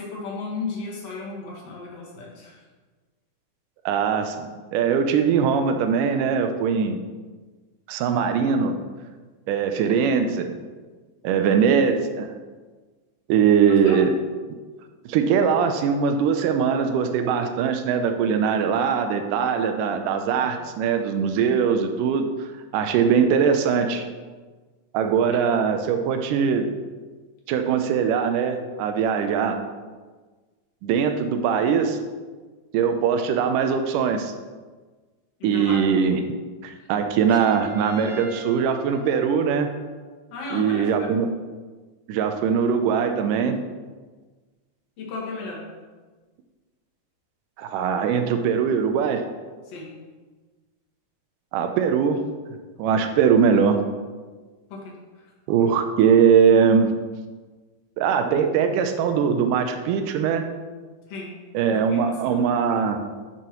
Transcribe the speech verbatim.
for uma um dia só, eu não gosto nada daquela cidade. Ah, sim. É, eu tive em Roma também, né? Eu fui em San Marino, é, Firenze, é, Venezia. Gostou? E fiquei lá assim umas duas semanas, gostei bastante, né, da culinária lá, da Itália, da- das artes, né, dos museus e tudo. Achei bem interessante. Agora, se eu for te, te aconselhar, né, a viajar dentro do país, eu posso te dar mais opções. Diga lá. E aqui na, na América do Sul já fui no Peru, né? Ah, eu não E conheço o já fui Peru. no, já fui no Uruguai também. E qual que é melhor? Ah, entre o Peru e o Uruguai? Sim. Ah, Peru. Eu acho o Peru melhor. Por quê? Porque ah, tem, tem a questão do, do Machu Picchu, né? Sim, É eu uma, conheço. uma